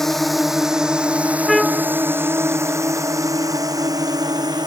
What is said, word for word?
(no speech)